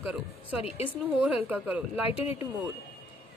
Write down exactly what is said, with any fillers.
करो, सॉरी इसनू होर हल्का करो, लाइटन इट मोर।